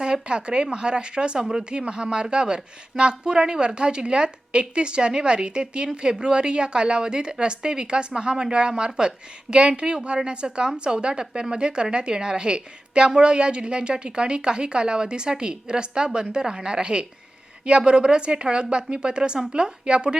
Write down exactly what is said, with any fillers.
बाळासाहेब ठाकरे महाराष्ट्र समृद्धी महामार्गावर नागपूर आणि वर्धा जिल्ह्यात एकतीस जानेवारी ते तीन फेब्रुवारी या कालावधीत रस्ते विकास महामंडळामार्फत गॅन्ट्री उभारण्याचं काम चौदा टप्प्यांमध्ये करण्यात येणार आहे। त्यामुळे या जिल्ह्यांच्या ठिकाणी काही कालावधीसाठी रस्ता बंद राहणार आहे। याबरोबरच हे ठळक बातमीपत्र संपलं। यापुढे